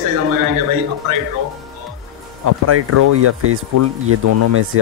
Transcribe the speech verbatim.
हम लगाएंगे भाई अपराइट रो। अपराइट रो या फेसफुल, ये दोनों में से